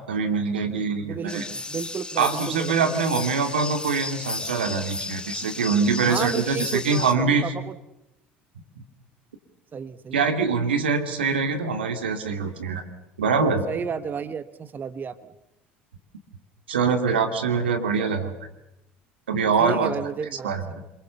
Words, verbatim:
कभी मिल गए कि जी, बिल्कुल, बिल्कुल आप प्राइवेसी सबसे को पहले लेकर अपने मम्मी-पापा को कोई ऐसा संस्था लगा दीजिए, जिससे कि उनकी पहले हाँ, सेट हो जाए, देखिए जिससे कि बिल्कुल हम भी मम्मी-पापा को सही, सही क्या है कि बोला। उनकी सेहत सही रहेगी तो हमारी सेहत सही होती है, बराबर? सही बात है भाई, ये अच्छा सलाह दिया आपने। चलो फिर आपसे मिलकर बढ़िया लगा भाई, कभी और ठीक है बात भाई, मुझे करते भी हैं इस मस्त बारे में।